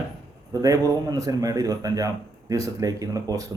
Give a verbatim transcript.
ഹൃദയപൂർവ്വം എന്ന സിനിമയുടെ ഇരുപത്തഞ്ചാം ദിവസത്തിലേക്ക് എന്നുള്ള പോസ്റ്റർ